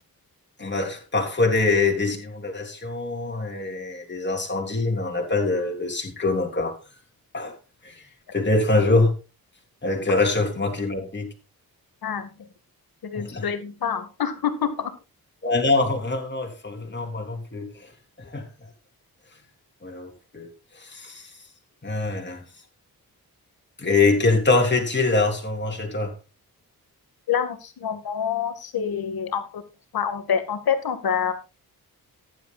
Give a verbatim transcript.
On a parfois des, des inondations et des incendies, mais on n'a pas le, le cyclone encore. Peut-être un jour, avec le réchauffement climatique. Ah, je ne souhaite pas. Ah non, non, non, il faut- non, moi non plus. Moi non plus. Ah, voilà. Et quel temps fait-il là en ce moment chez toi? Là, en ce moment, c'est un peu froid. En fait, en fait, on va